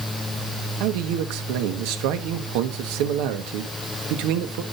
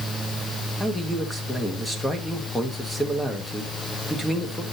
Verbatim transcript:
How do you explain the striking points of similarity between the